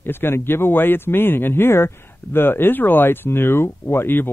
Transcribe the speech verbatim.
it's going to give away its meaning. And here, the Israelites knew what evil